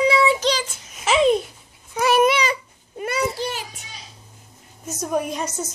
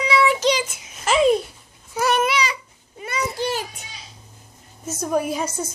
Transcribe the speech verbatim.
Nugget. Hey. Nugget. This is what you have to